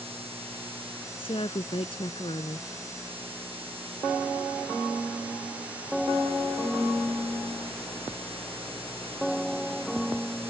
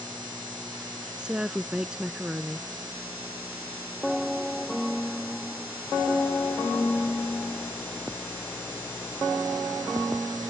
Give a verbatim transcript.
Serve with baked macaroni.